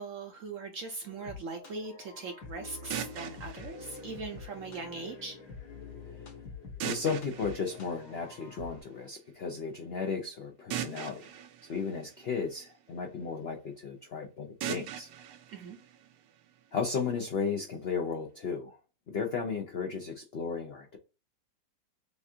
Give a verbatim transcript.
People who are just more likely to take risks than others, even from a young age? Well, some people are just more naturally drawn to risk because of their genetics or personality. So even as kids, they might be more likely to try bold things. Hmm. How someone is raised can play a role too. If their family encourages exploring or